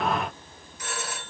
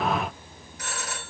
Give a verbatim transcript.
(no speech)